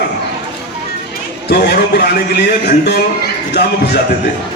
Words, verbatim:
तो औरंगपुर आने के लिए घंटों जाम में फंस जाते थे।